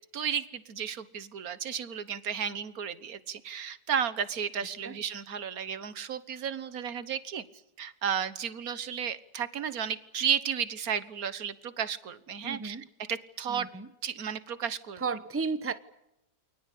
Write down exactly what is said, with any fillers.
তৈরিকৃত যে শোপিস গুলো আছে সেগুলো কিন্তু হ্যাঙ্গিং করে দিয়েছি। তো আমার কাছে এটা আসলে আচ্ছা। ভীষণ ভালো লাগে এবং শোপিসের মধ্যে দেখা যায় কি? আ যেগুলো আসলে থাকে না যে অনেক ক্রিয়েটিভিটি সাইড গুলো আসলে প্রকাশ করবে, হু, হ্যাঁ? হু, একটা হু, থট হু। ঠি মানে প্রকাশ করবে। থর থিম থাকে।